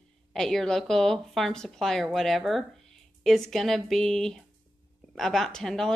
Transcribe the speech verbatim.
at your local farm supply or whatever is going to be about ten dollars